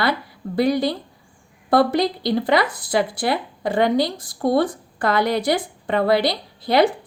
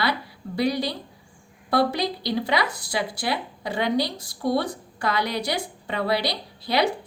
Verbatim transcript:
are building public infrastructure, running schools, colleges, providing health